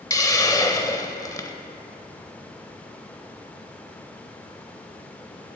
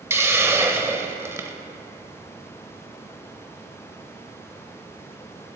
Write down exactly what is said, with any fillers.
(no speech)